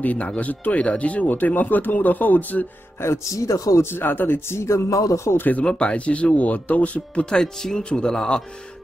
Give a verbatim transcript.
到底哪个是对的？其实我对猫科动物的后肢，还有鸡的后肢啊，到底鸡跟猫的后腿怎么摆，其实我都是不太清楚的啦啊。